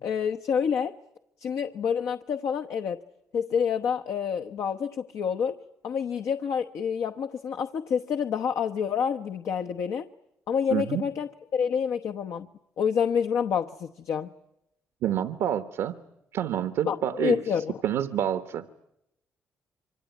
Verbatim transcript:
Eee, şöyle, şimdi barınakta falan evet, testere ya da eee, balta çok iyi olur. Ama yiyecek har- eee, yapma kısmında aslında testere daha az yorar gibi geldi beni. Ama Hı yemek hı. yaparken testereyle yemek yapamam. O yüzden mecburen balta seçeceğim. Tamam, balta. Tamamdır. Ba Balta ilk yazıyorum. şıkkımız balta.